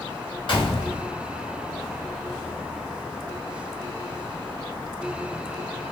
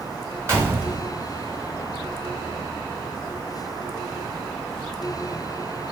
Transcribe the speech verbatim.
(no speech)